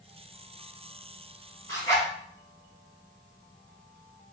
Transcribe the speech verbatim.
(no speech)